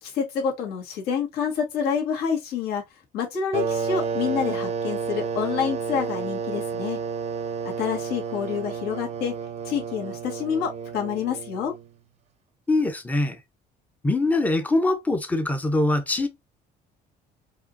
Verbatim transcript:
季節ごとの自然観察ライブ配信や街の歴史をみんなで発見するオンラインツアーが人気ですね。新しい交流が広がって地域への親しみも深まりますよ。いいですね。みんなでエコマップを作る活動は地